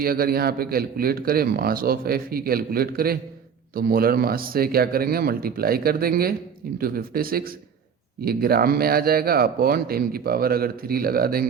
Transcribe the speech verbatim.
अगर यहाँ पे कैलकुलेट करें, mass of F he calculate करें तो मोलर मास से क्या करेंगे, मल्टीप्लाई कर देंगे इंटू फिफ्टी सिक्स, ये ग्राम में आ जाएगा अपॉन टेन की पावर अगर थ्री लगा देंगे